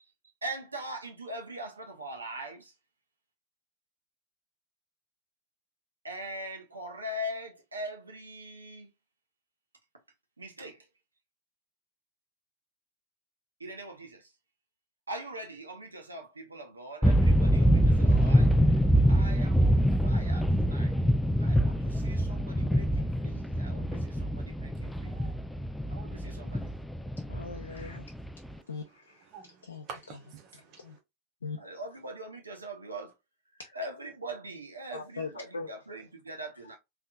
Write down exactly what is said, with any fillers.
enter into every aspect of our lives and correct every mistake. In the name of Jesus. Are you ready? Unmute yourself, people of God. Everybody, unmute yourself. I am on fire tonight. I want to see somebody breaking free. I want to see somebody breaking free. I want to see somebody. Everybody, unmute yourself, because everybody, everybody, we are praying together tonight.